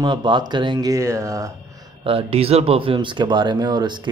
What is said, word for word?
हम बात करेंगे डीज़ल परफ्यूम्स के बारे में और इसकी